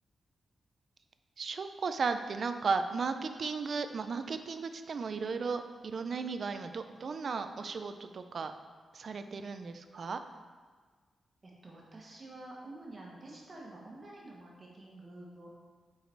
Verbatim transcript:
しょうこさんってなんかマーケティング、まあ、マーケティングつってもいろいろいろんな意味があります。ど、どんなお仕事とかされてるんですか？えっと、私は主にあのデジタルのオンラインのマーケティングを